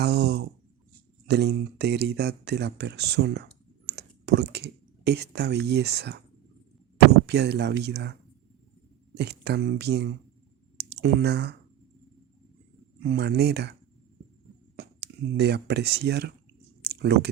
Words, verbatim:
de la integridad de la persona, porque esta belleza propia de la vida es también una manera de apreciar lo que